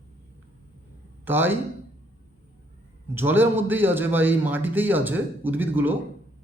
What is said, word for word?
তাই জলের মধ্যেই আছে বা এই মাটিতেই আছে উদ্ভিদগুলো